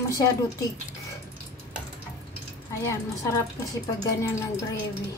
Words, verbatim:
Masyado thick. Ayan, masarap kasi pag ganyan ng gravy.